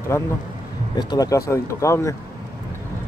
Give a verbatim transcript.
Esta es la casa de Intocable.